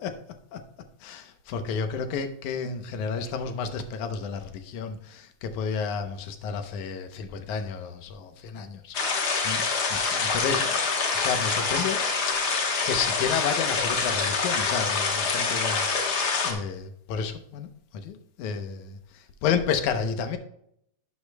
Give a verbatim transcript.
Porque yo creo que, que en general estamos más despegados de la religión que podíamos estar hace cincuenta años o cien años. Entonces, o sea, me sorprende que siquiera vayan a por otra religión. O sea, la gente va, eh, por eso, bueno, oye, eh, pueden pescar allí también.